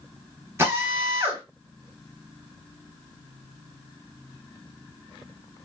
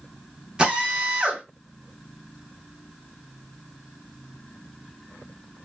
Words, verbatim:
(no speech)